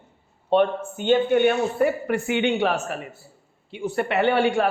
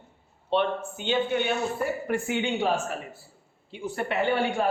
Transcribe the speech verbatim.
और C F के लिए हम उससे प्रीसीडिंग क्लास का लेते हैं कि उससे पहले वाली क्लास